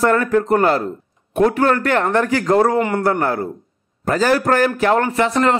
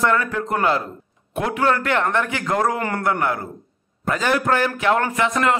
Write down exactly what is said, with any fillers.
చేస్తారని పేర్కొన్నారు. కోర్టులు అంటే అందరికీ గౌరవం ఉందన్నారు. ప్రజాభిప్రాయం కేవలం శాసన